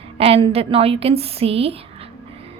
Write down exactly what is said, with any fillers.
And now you can see